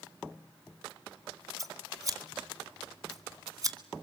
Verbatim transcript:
(no speech)